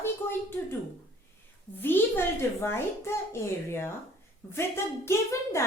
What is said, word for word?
are we going to do? We will divide the area with the given